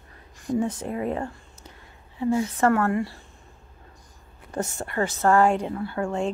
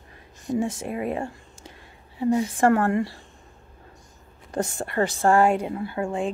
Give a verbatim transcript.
in this area. And there's some on this, her side and on her leg.